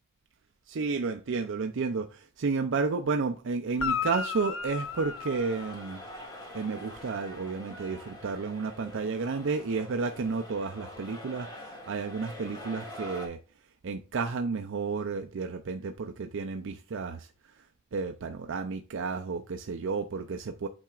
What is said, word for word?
Sí, lo entiendo, lo entiendo. Sin embargo, bueno, en, en mi caso es porque mm, eh, me gusta obviamente disfrutarlo en una pantalla grande y es verdad que no todas las películas, hay algunas películas que encajan mejor eh, de repente porque tienen vistas eh, panorámicas o qué sé yo, porque se puede